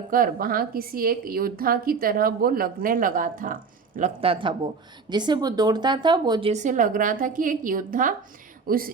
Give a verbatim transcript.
कर वहाँ किसी एक योद्धा की तरह वो लगने लगा था लगता था वो जैसे वो दौड़ता था वो जैसे लग रहा था कि एक योद्धा उस